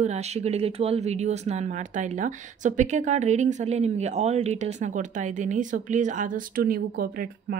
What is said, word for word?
ರಾಶಿಗಳಿಗೆ twelve videos ನಾನು ಮಾಡ್ತಾ ಇಲ್ಲ. ಸೊ ಪಿಕ್ ಎ ಕಾರ್ಡ್ ರೀಡಿಂಗ್ಸಲ್ಲೇ ನಿಮಗೆ ಆಲ್ ಡೀಟೇಲ್ಸ್ನ ಕೊಡ್ತಾ ಇದ್ದೀನಿ. ಸೊ ಪ್ಲೀಸ್ ಆದಷ್ಟು ನೀವು ಕೋಆಪ್ರೇಟ್ ಮಾಡಿ.